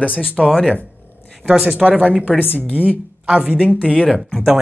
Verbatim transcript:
dessa história. Então essa história vai me perseguir a vida inteira. Então